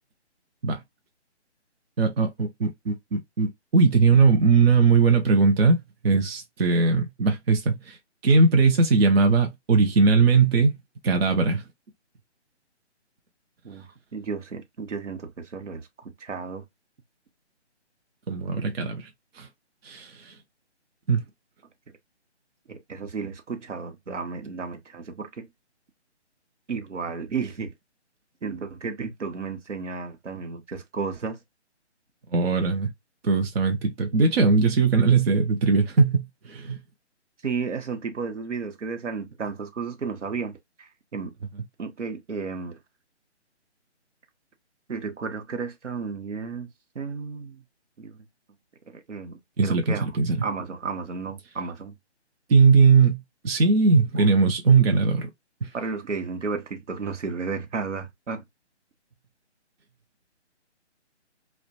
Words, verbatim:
Va. Ah, ah, mm, mm, mm, mm, mm. Uy, tenía una, una muy buena pregunta. Este, va, esta. ¿Qué empresa se llamaba originalmente Cadabra? Uf, yo, sé- yo siento que eso lo he escuchado. Como Abra Cadabra. Mm. Eh, Eso sí lo he escuchado. Dame, dame chance porque igual y siento que TikTok me enseña también muchas cosas. Ahora, todo estaba en TikTok. De hecho, yo sigo canales de, de trivia. Sí, es un tipo de esos videos que te salen tantas cosas que no sabía. Em, Ajá. ok, em, sí, recuerdo que era estadounidense. Yo- eh, em, creo Piénsale, que piénsale, Am- piénsale. Amazon, Amazon no, Amazon. Ding, ding. Sí, tenemos un ganador. Para los que dicen que ver TikTok no sirve de nada.